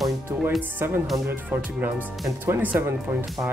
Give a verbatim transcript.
point two weighs seven hundred forty grams and twenty-seven point five